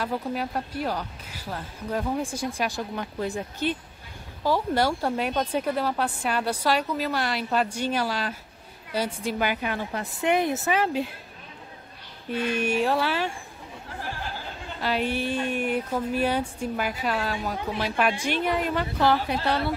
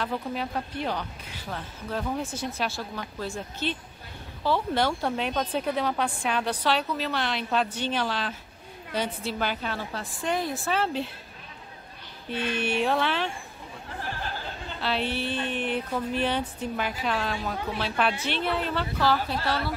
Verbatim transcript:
Ah, vou comer a tapioca lá. Agora vamos ver se a gente acha alguma coisa aqui. Ou não também, pode ser que eu dê uma passeada. Só eu comi uma empadinha lá antes de embarcar no passeio, sabe? E olá. Aí comi antes de embarcar lá uma, uma empadinha e uma coca. Então não